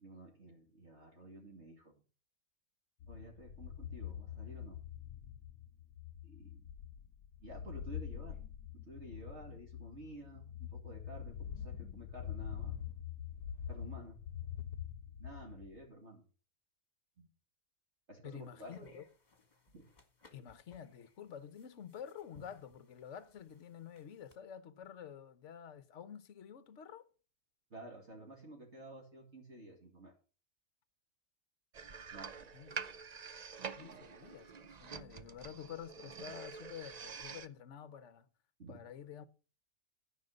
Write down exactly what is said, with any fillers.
Y bueno, y, él, y agarró y uno y me dijo, oye, ya pe, ¿cómo es contigo? ¿Vas a salir o no? Y ya, pues lo tuve que llevar. Lo tuve que llevar, le di su comida, un poco de carne, porque tú sabes que él come carne nada más, carne humana. Nada, me lo llevé, pero hermano. Casi Pero paso por tu casa, imagínate, bro. imagínate, disculpa, ¿tú tienes un perro o un gato? Porque el gato es el que tiene nueve vidas, ¿sabes? Ya tu perro, ya, es- ¿aún sigue vivo tu perro? Claro, o sea, lo máximo que he quedado ha sido quince días sin comer. Nada. quince quince días, ¿eh? Bueno, de verdad tu perro está súper súper entrenado para, para ir, digamos.